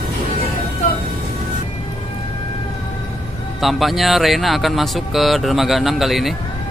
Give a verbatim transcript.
Tampaknya Rena akan masuk ke dermaga enam kali ini.